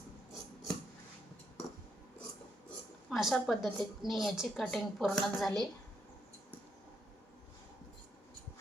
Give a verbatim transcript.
अशा पद्धतीने याची कटिंग पूर्ण झाली.